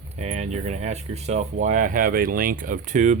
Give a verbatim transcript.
And you're going to ask yourself why I have a link of tube